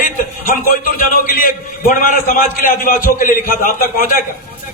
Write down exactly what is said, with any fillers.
हम कोयतुर जनों के लिए, गोंडवाना समाज के लिए, आदिवासियों के लिए लिखा था, आप तक पहुंचा क्या?